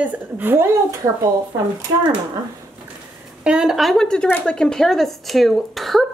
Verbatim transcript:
is Royal Purple from Dharma. And I went to directly compare this to purple.